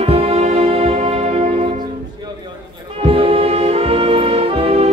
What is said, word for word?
(no speech)